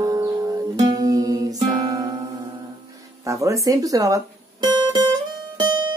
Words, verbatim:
Ni, Sa. Tá? Sempre você vai